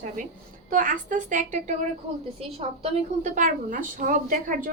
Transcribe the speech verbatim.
যাবে। তো আস্তে আস্তে একটা একটা করে খুলতেছি, সব তো আমি খুলতে পারবো না, সব দেখার জন্য